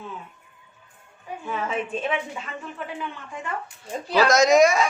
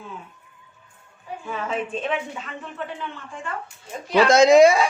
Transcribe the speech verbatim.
হ্যাঁ হ্যাঁ হয়েছে। এবার ধান দুল পটে না মাথায় দাও। কোথায় রে?